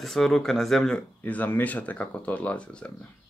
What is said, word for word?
svoje ruke na zemlju i zamišljate kako to odlazi u zemlju.